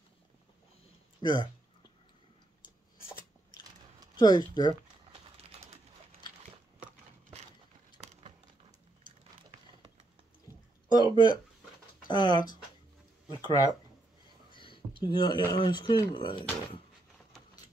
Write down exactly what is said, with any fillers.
Yeah. Tasty. A little bit hard, the crap. Did you not get ice cream with anything?